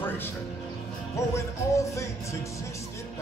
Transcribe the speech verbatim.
For when all things existed